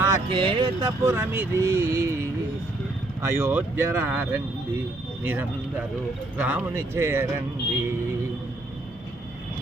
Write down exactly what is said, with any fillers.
ఆకేతపురమిది అయోధ్య రండి, నిరందరూ రాముని చేరండి.